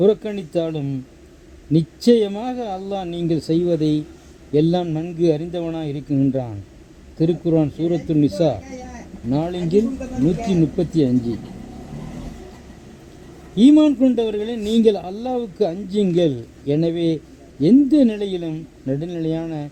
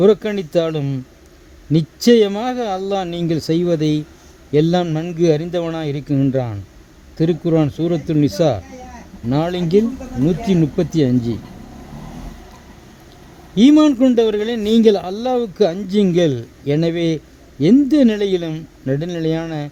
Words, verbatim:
புறக்கணித்தாலும் நிச்சயமாக அல்லாஹ் நீங்கள் செய்வதை எல்லாம் நன்கு அறிந்தவனாக இருக்கின்றான். திருக்குர்ஆன் சூரத்துல் நிசா நாலிங்கில் நூற்றி முப்பத்தி அஞ்சு. ஈமான் கொண்டவர்களே, நீங்கள் அல்லாஹ்வுக்கு அஞ்சுங்கள். எனவே எந்த நிலையிலும் நடுநிலையான